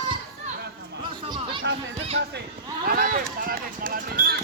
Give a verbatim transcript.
Terima kasih.